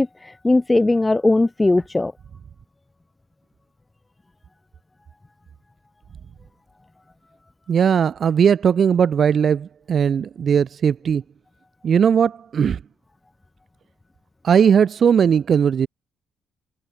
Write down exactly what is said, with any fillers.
means saving our own future. Yeah, uh, we are talking about wildlife and their safety. You know what? I had so many conversations